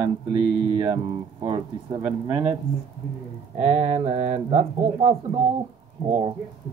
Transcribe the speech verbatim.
Currently um, forty-seven minutes, and uh, that's all possible, or